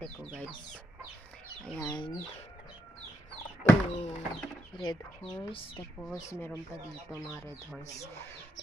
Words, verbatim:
ate ko, guys. Ayan. Yung red horse. Tapos meron pa dito mga red horse.